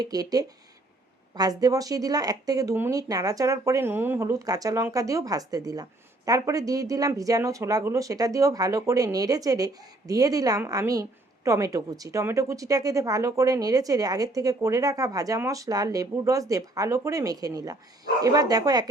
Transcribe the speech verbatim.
কেটে ভাজতে বসিয়ে দিলাম। এক থেকে দু মিনিট নাড়াচাড়ার পরে নুন হলুদ কাঁচা লঙ্কা দিয়েও ভাজতে দিলাম। তারপরে দিয়ে দিলাম ভিজানো ছোলাগুলো, সেটা দিয়েও ভালো করে নেড়ে চেড়ে দিয়ে দিলাম আমি টমেটো কুচি। টমেটো কুচিটাকে দিয়ে ভালো করে নেড়ে চেড়ে আগের থেকে করে রাখা ভাজা মশলা লেবুর রস দিয়ে ভালো করে মেখে নিলাম। এবার দেখো একে